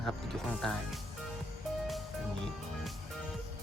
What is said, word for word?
นะครับอยู่ข้างใต้ตรงนี้